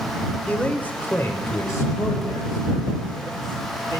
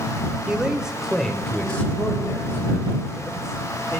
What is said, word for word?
He lays claim to extraordinary significance,